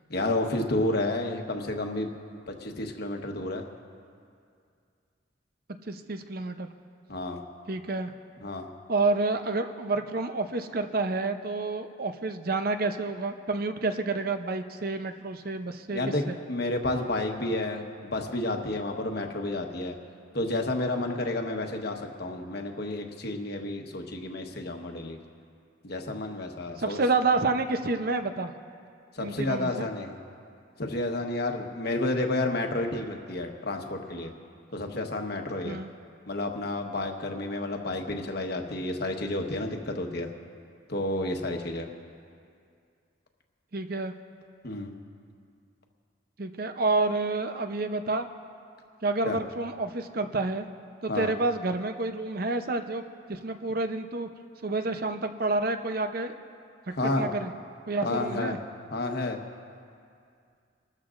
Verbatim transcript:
यार ऑफिस दूर है, कम से कम भी पच्चीस तीस किलोमीटर दूर है। पच्चीस तीस किलोमीटर। हाँ। ठीक है। हाँ। और अगर वर्क फ्रॉम ऑफिस करता है तो ऑफिस जाना कैसे होगा, कम्यूट कैसे करेगा, बाइक से, मेट्रो से, बस से, यार देख, किससे? मेरे पास बाइक भी है, बस भी जाती है वहाँ पर, मेट्रो भी जाती है। तो जैसा मेरा मन करेगा मैं वैसे जा सकता हूँ। मैंने कोई एक चीज़ नहीं अभी सोची कि मैं इससे जाऊँगा डेली। जैसा मन वैसा सबसे सोच। ज़्यादा आसानी किस चीज़ में है बता, इन सबसे तीनों ज़्यादा में से। आसानी, सबसे ज़्यादा आसानी यार मेरे को तो देखो यार, मेट्रो ही ठीक लगती है ट्रांसपोर्ट के लिए। तो सबसे आसान मेट्रो ही है। हम्म। मतलब अपना बाइक, गर्मी में मतलब बाइक भी नहीं चलाई जाती, ये सारी चीज़ें होती है ना, दिक्कत होती है। तो ये सारी चीज़ें। ठीक है। हम्म। ठीक है। और अब ये बता कि अगर क्या? वर्क फ्रॉम ऑफिस करता है तो तेरे हाँ। पास घर में कोई रूम है ऐसा जो जिसमें पूरे दिन तू सुबह से शाम तक पड़ा रहे, कोई आके खटखट ना करे, हाँ। कोई ऐसा हाँ रूम है? है। हाँ है।